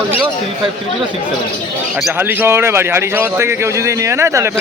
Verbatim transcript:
Three five three zero six seven. আচ্ছা, হালি শহরে বাড়ি। হালি শহর থেকে কেউ যদি নিয়ে নেয় তাহলে